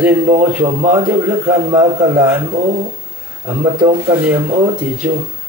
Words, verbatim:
Nên mô chùa mơ chứ rất khăn mơ cả lại mô mà tông cả niệm mô thì chú